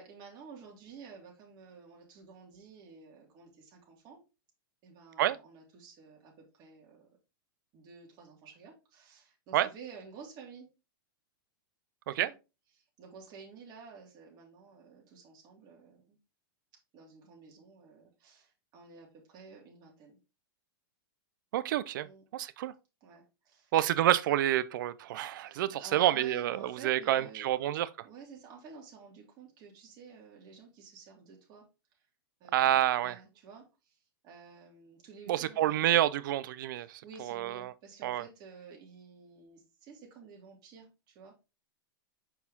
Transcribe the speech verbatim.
Et maintenant aujourd'hui, heu, bah, comme, heu, on a tous grandi et heu, quand on était cinq enfants et Ouais, ben, on a tous, heu, à peu près, heu, deux trois enfants chacun. Donc ça ouais, fait, heu, une grosse famille. OK. Donc on se réunit là, heu, ce maintenant, heu, tous ensemble, heu, dans une grande maison, heu, on est à peu près une vingtaine. OK, OK. Mmh, Oh, c'est cool. ouais. Bon, c'est dommage pour les pour, heu, pour les autres forcément, Ah mais ouais, heu, en vous fait, avez quand même pu heu, rebondir, quoi. ouais, c'est ça. En fait, on s'est rendu compte que, tu sais, heu, les gens qui se servent de toi, heu, Ah ouais. ouais, tu vois? Hem, tous les Bon, c'est pour le week-ends. «meilleur» du coup, entre guillemets, c'est Oui, pour, c'est mieux heu parce qu'en ouais, ouais. fait, heu, ils tu sais, c'est comme des vampires, tu vois?